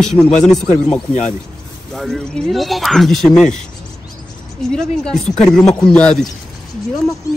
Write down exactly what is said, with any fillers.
ibintu bazana isukari biro makumyabiri ingishe menshi ibiro bingahe isukari biro makumyabiri ibiro makumyabiri